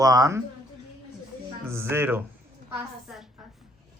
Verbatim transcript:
one zero